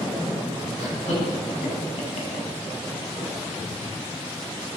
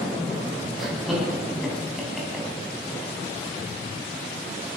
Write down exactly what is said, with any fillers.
(no speech)